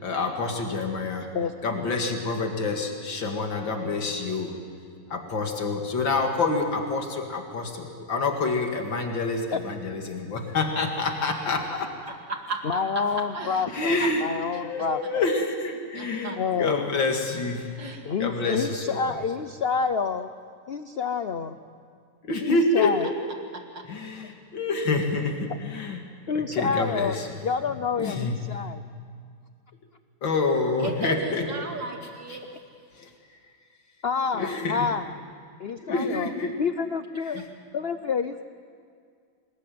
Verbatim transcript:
uh, Apostle Jeremiah. God bless you, Prophetess Shamona. God bless you, Apostle. So now I'll call you Apostle, Apostle. I'll not call you Evangelist, Evangelist anymore. My own prophet, my own prophet. God bless you. God bless he's, you so much. He's shy, oh. He's shy, oh. He's shy. He's okay, shy, God bless you. Y'all don't know him, he's shy. Oh. ah, ah. He's shy, oh. He's in the Philippines.